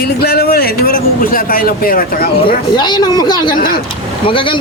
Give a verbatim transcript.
Hilig lang naman eh, di ba nakukusa tayo ng pera at oras? Yeah, yan ang magagandang, magagandang